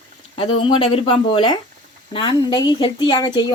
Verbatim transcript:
அது உங்களோட விருப்பம் போல். நான் இன்றைக்கு ஹெல்த்தியாக செய்ய